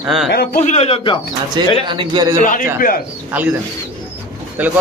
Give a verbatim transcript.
হ্যাঁ, পছন্দ যোগ্য আছে রানিং প্লেয়ার। কালকে দেন তাহলে।